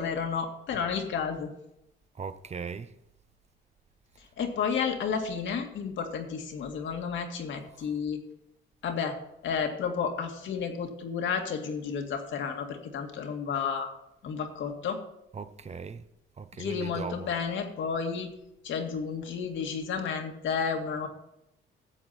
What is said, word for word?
vero no, però nel caso. Ok. E poi al- alla fine, importantissimo, secondo me ci metti, vabbè, eh, proprio a fine cottura ci aggiungi lo zafferano perché tanto non va, non va cotto. Ok. Ok, Giri quindi molto dopo. bene, poi ci aggiungi decisamente una